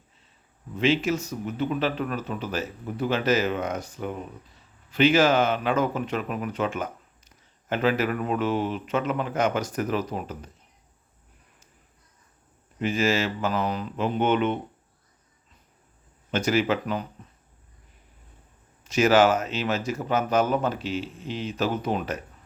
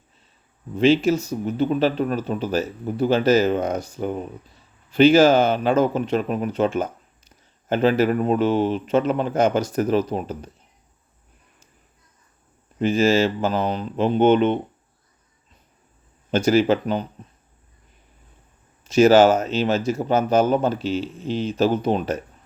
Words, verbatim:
Vehicles గుద్దుకుంటూ నడుతుంటుంది. గుద్దుకు అంటే అసలు ఫ్రీగా నడవ కొన్ని చోట్ల కొన్ని కొన్ని చోట్ల అటువంటి రెండు మూడు చోట్ల మనకు ఆ పరిస్థితి ఎదురవుతూ ఉంటుంది. విజయ మనం ఒంగోలు, మచిలీపట్నం, చీరాల ఈ మధ్య ప్రాంతాల్లో మనకి ఈ తగులుతూ ఉంటాయి.